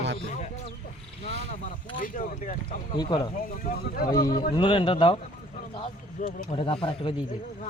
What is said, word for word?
হাতে এই করো ওই নুরেনটা দাও ওটা কাপড় একটা করে দিয়ে